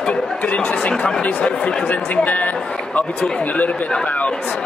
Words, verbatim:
Good, good interesting companies hopefully presenting there. I'll be talking a little bit about